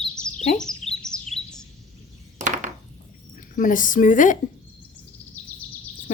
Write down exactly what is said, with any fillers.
Okay. I'm going to smooth it.